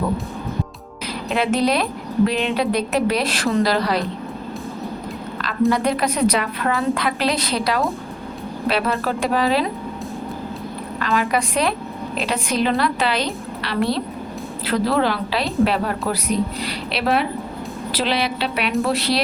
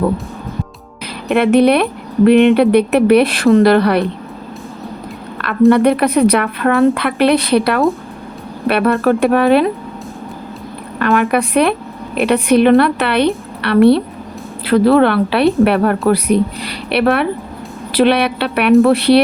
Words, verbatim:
এটা দিলে বিরিয়ানিটা দেখতে বেশ সুন্দর হয়। আপনাদের কাছে জাফরান থাকলে সেটাও ব্যবহার করতে পারেন। আমার কাছে এটা ছিল না, তাই আমি শুধু রংটাই ব্যবহার করছি। এবার চুলায় একটা প্যান বসিয়ে